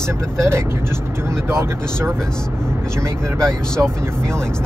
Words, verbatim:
sympathetic. You're just doing the dog a disservice because you're making it about yourself and your feelings.